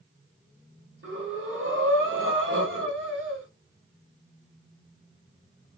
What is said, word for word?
(no speech)